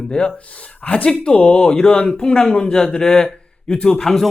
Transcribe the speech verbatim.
인데요. 아직도 이런 폭락론자들의 유튜브 방송